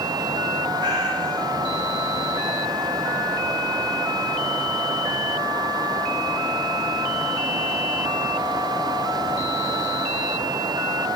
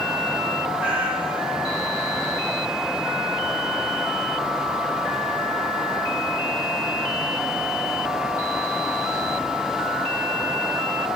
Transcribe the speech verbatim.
(no speech)